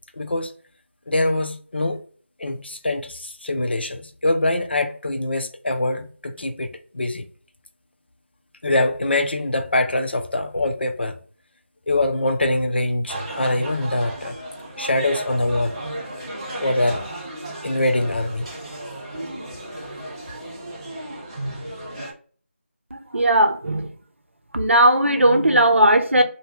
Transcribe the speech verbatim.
because there was no instant stimulations. Your brain had to invest effort to keep it busy. You have imagined the patterns of the wallpaper, your mountain range, or even the shadows on the wall for an invading army. Yeah. Now we don't allow ourselves